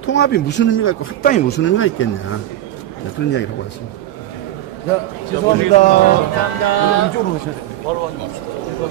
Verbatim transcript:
통합이 무슨 의미가 있고 합당이 무슨 의미가 있겠냐. 그런 이야기를 하고 왔습니다. 자, 죄송합니다. 감사합니다. 이쪽으로 오셔야 됩니다. 바로 하지 맙시다.